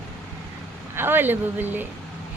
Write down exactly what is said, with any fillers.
Hola, bebé.